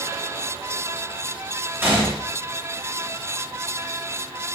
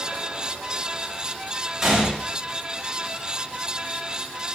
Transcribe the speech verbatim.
(no speech)